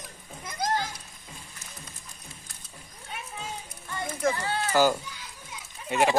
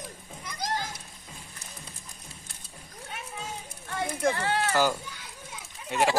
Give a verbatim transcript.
Oh.